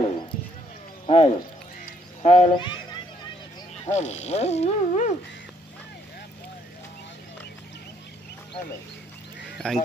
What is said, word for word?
Hello. Hello. Hello. Hello.